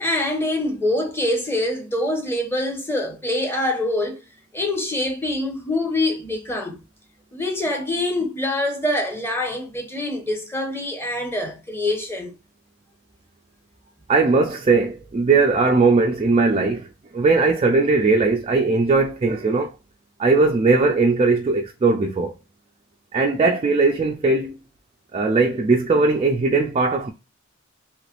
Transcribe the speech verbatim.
And in both cases, those labels uh, play a role in shaping who we become, which again blurs the line between discovery and uh, creation. I must say, there are moments in my life when I suddenly realized I enjoyed things, you know, I was never encouraged to explore before. And that realization felt uh, like discovering a hidden part of